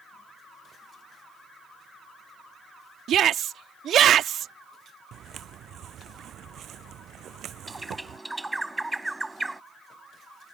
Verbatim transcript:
Yes! Yes!